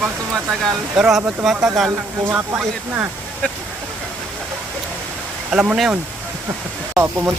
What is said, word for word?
Habang tumatagal. Pero habang tumatagal, pumapait na. Alam mo na yun. Oh, pumunta